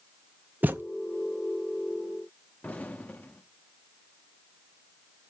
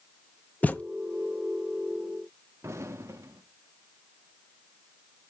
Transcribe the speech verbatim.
(no speech)